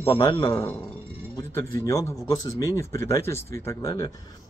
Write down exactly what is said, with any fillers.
банально будет обвинен в госизмене, в предательстве и так далее.